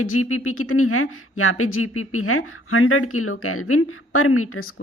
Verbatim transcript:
GPP कितनी है, यहाँ पे जीपीपी है हंड्रेड किलो केल्विन पर मीटर स्क्वायर।